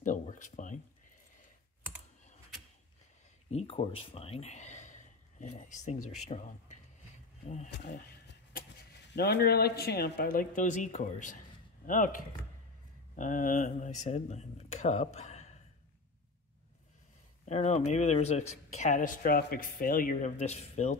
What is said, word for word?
Still works fine. E-core is fine. Yeah, these things are strong. Uh, uh, no wonder I like Champ. I like those E-cores. Okay. Uh, like I said, the cup. I don't know, maybe there was a catastrophic failure of this filter.